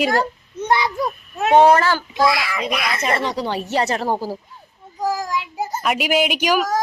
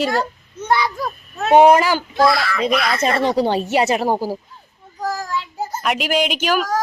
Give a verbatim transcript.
പോണം പോണം. ആ ചേട്ടൻ നോക്കുന്നു, അയ്യ ആ ചേട്ടൻ നോക്കുന്നു. അടി മേടിക്കും.